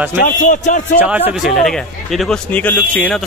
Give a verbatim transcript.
चार सौ चार सौ चार सौ की सेल है, ठीक है। ये देखो स्नीकर लुक चाहिए ना तो